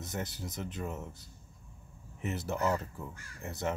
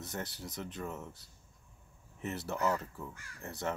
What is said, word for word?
Possessions of drugs. Here's the article as I